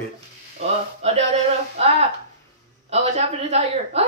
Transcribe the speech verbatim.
Oh, oh no, no, no. Ah! Oh, what's happened to Tiger? Ah!